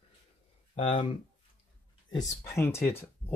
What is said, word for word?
Um, it's painted